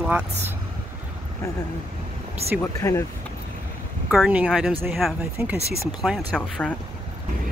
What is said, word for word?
lots, uh, see what kind of gardening items they have. I think I see some plants out front.